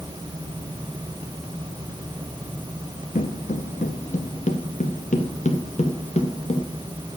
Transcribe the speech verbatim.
(no speech)